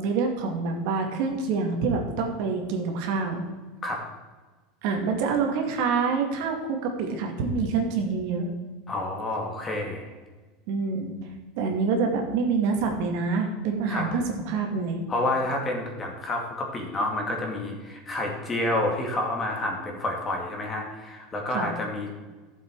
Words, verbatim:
ในเรื่องของแบบบาร์เครื่องเคียงที่แบบต้องไปกินกับข้าวครับอ่ามันจะอารมณ์คล้ายๆข้าวคลุกกะปิค่ะที่มีเครื่องเคียงเยอะอ๋อโอเคๆอืมแต่อันนี้ก็จะแบบไม่มีเนื้อสัตว์เลยนะเป็นอาคหารัเพื่อบสุขภาพเลยเพราะว่าถ้าเป็นอย่างข้าวคลุกกะปิเนาะมันก็จะมีไข่เจียวที่เขาเอามาหั่นเป็นฝอยๆใช่ไหมฮะแล้วก็อาจจะค่ะมี